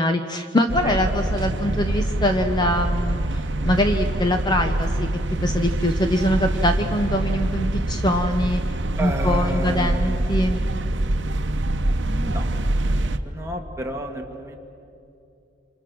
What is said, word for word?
Ma qual è la cosa dal punto di vista della mhmm, magari della privacy che ti pesa di più? Cioè ti sono capitati condomini un po' impiccioni, un po' Ehm invadenti? No. No, però nel momen